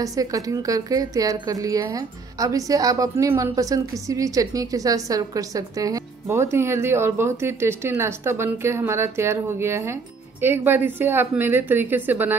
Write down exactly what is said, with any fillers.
ऐसे कटिंग करके तैयार कर लिया है। अब इसे आप अपनी मनपसंद किसी भी चटनी के साथ सर्व कर सकते हैं। बहुत ही हेल्दी और बहुत ही टेस्टी नाश्ता बनके हमारा तैयार हो गया है। एक बार इसे आप मेरे तरीके से बना